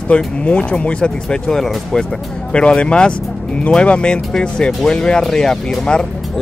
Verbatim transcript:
Estoy mucho, muy satisfecho de la respuesta, pero además nuevamente se vuelve a reafirmar